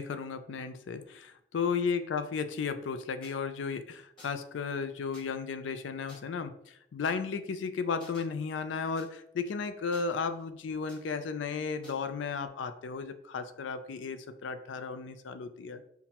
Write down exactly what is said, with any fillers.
करूँगा अपने एंड से। तो ये काफ़ी अच्छी अप्रोच लगी और जो ये ख़ासकर जो यंग जनरेशन है उसे ना ब्लाइंडली किसी की बातों में नहीं आना है और देखिए ना एक अ, आप जीवन के ऐसे नए दौर में आप आते हो जब ख़ासकर आपकी एज सत्रह, अठारह, उन्नीस साल होती है।